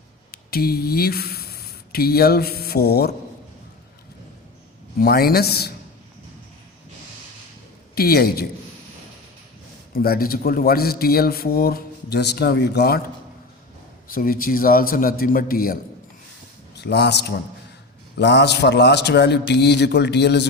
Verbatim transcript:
T L four minus T I J. That is equal to, what is T L four? Just now we got, so which is also nothing but T L. So last one. Last, for last value, T is equal to T L is